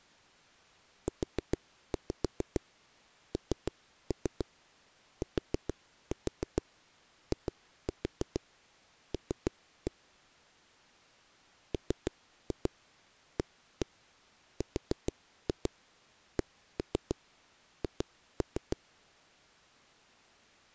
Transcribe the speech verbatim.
(no speech)